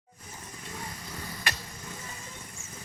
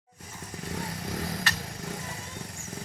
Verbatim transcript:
(no speech)